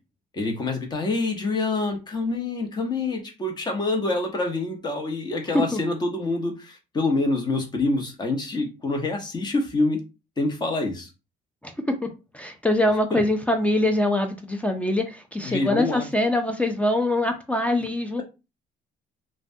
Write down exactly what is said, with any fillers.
Ele começa a gritar: "Hey, Adrian, come in, come in", tipo, chamando ela pra vir e tal, e aquela cena todo mundo, pelo menos meus primos, a gente quando reassiste o filme, tem que falar isso. Então já é uma coisa em família, já é um hábito de família, que chegou Virou um nessa hábito. cena, vocês vão atuar ali jun